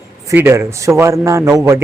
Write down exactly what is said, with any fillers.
feeder સવારના નવ વાગ્યા